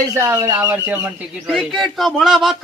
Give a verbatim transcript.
આ વર્ષે મને ટિકિટ ટિકિટ તો મોડા વાત